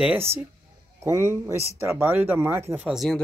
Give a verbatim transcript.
desce com esse trabalho da máquina fazendo